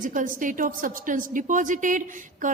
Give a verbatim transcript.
physical state of substance deposited.